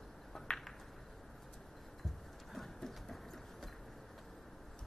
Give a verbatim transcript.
(no speech)